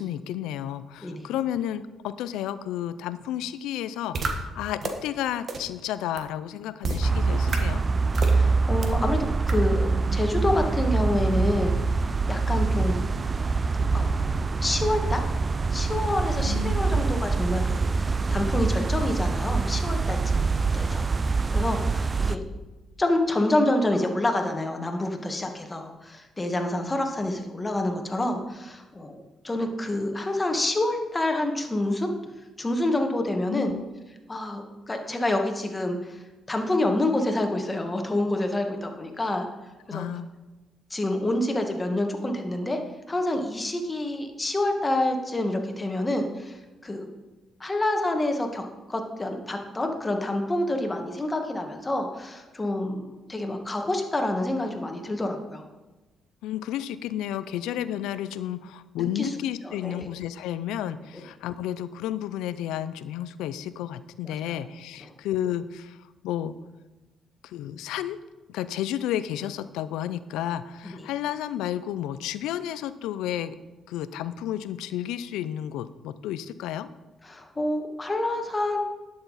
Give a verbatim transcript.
수는 있겠네요. 네네. 그러면은 어떠세요? 그 단풍 시기에서 '아 이때가 진짜다.'라고 생각하는 시기가 있으세요? 어 아무래도 그 제주도 같은 경우에는 약간 좀 어 시월 달? 시월에서 십일월 정도가 정말 단풍이 절정이잖아요, 시월 달쯤 돼서. 그래서 이게 점 점점 점점 이제 올라가잖아요, 남부부터 시작해서. 내장산, 설악산에서 이렇게 올라가는 것처럼 어 저는 그 항상 시월 달 한 중순? 중순 정도 되면은 아 그러니까 제가 여기 지금 단풍이 없는 곳에 살고 있어요, 더운 곳에 살고 있다 보니까. 그래서 아. 지금 온 지가 이제 몇 년 쪼끔 됐는데 항상 이 시기 시월 달쯤 이렇게 되면은 그 한라산에서 겪었던 봤던 그런 단풍들이 많이 생각이 나면서 좀 되게 막 '가고 싶다.'라는 생각이 좀 많이 들더라고요. 음 그럴 수 있겠네요. 계절의 변화를 좀 못 느낄 수 느낄 수 있죠. 있는 예. 곳에 살면 네. 아무래도 그런 부분에 대한 좀 향수가 있을 것 맞아요. 같은데 네. 그 뭐 그 산 그러니까 제주도에 계셨었다고 하니까 네네. 한라산 말고 뭐 주변에서 또 왜 그 단풍을 좀 즐길 수 있는 곳 뭐 또 있을까요? 어 한라산